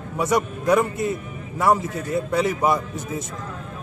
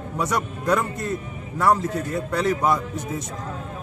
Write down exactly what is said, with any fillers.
मजहब धर्म के नाम लिखे गए पहली बार इस देश में।